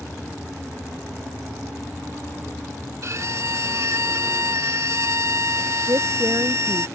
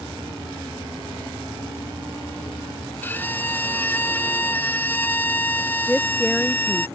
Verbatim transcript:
Gift guarantee.